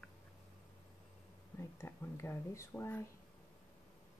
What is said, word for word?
Make that one go this way.